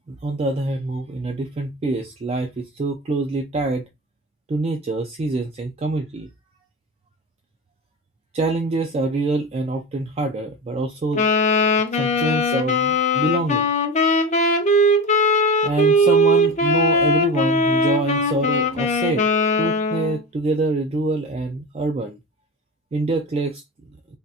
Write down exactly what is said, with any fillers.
on the other hand, move in a different pace. Life is so closely tied to nature, seasons, and community. Challenges are real and often harder, but also some sense of belonging. And someone know everyone, joy and sorrow are said. Put together rural and urban. India collects